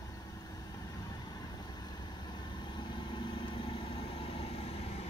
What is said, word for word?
(no speech)